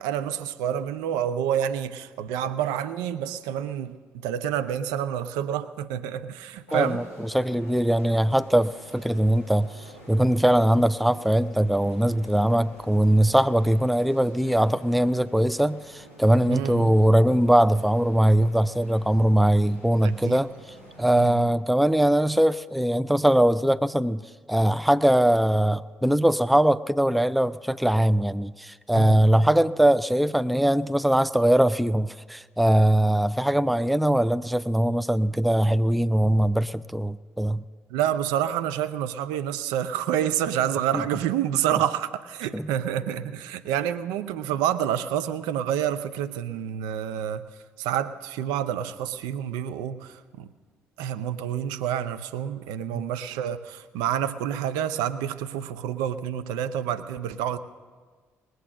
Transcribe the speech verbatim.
انا نسخه صغيره منه، او هو يعني بيعبر عني بس كمان تلاتين اربعين سنه من الخبره. فاهم. فاهمك بشكل كبير، يعني حتى في فكرة إن أنت يكون فعلا عندك صحاب في عيلتك أو ناس بتدعمك، وإن صاحبك يكون قريبك، دي أعتقد إن هي ميزة كويسة. كمان إن مم. أنتوا قريبين من بعض، فعمره ما هيفضح سرك، عمره ما هيخونك كده. اكيد. آه كمان يعني أنا شايف يعني أنت مثلا لو قلت لك مثلا آه حاجة بالنسبة لصحابك كده والعيلة بشكل عام، يعني آه لو حاجة أنت شايفها إن هي أنت مثلا عايز تغيرها فيهم، آه في حاجة معينة، ولا أنت شايف إن هو مثلا كده حلوين وهم بيرفكت وكده؟ لا بصراحة أنا شايف إن أصحابي ناس كويسة، مش عايز أغير حاجة فيهم بصراحة. يعني ممكن في بعض الأشخاص ممكن أغير فكرة إن آه، ساعات في بعض الأشخاص فيهم بيبقوا منطويين شوية على نفسهم، يعني ما هماش معانا في كل حاجة، ساعات بيختفوا في خروجة واتنين وتلاتة وبعد كده بيرجعوا